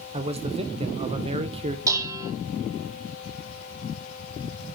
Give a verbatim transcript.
I was the victim of a very curious...